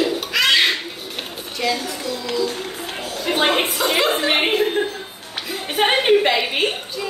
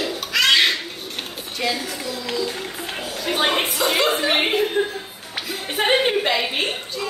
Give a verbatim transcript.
Gentle. She's like, excuse me. Is that a new baby?